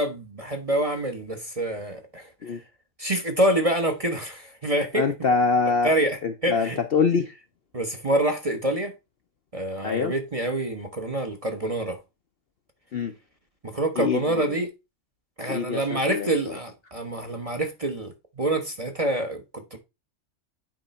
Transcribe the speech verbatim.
بحب أوي أعمل، بس آه، مم. شيف إيطالي بقى أنا وكده. فاهم؟ انت بتريق. انت انت هتقول لي. بس في مرة رحت إيطاليا، آه، ايوه. عجبتني أوي مكرونة الكربونارا. مم. مكرونة دي ايه الكربونارا دي؟ دي، ايه أنا دي عشان لما عرفت ال... اشوف. أما- لما عرفت الكومبوننتس بتاعتها كنت